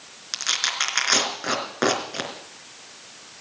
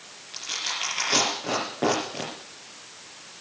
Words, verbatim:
(no speech)